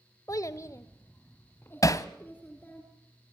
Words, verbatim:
Hola, miren.